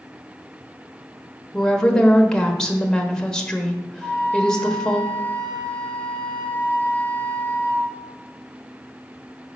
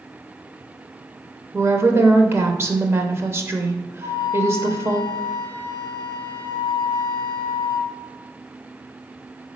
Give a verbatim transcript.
Wherever there are gaps in the manifest dream, it is the fault